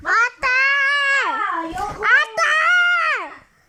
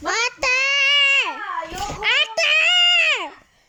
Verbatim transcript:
Water! Water!